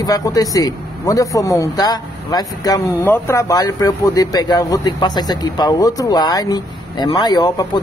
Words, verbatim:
vai acontecer? Quando eu for montar, vai ficar um maior trabalho para eu poder pegar. Eu vou ter que passar isso aqui para outro line é maior para poder